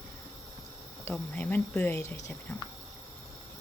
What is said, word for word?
ต้มให้มันเปื่อยเลยจ้ะพี่น้อง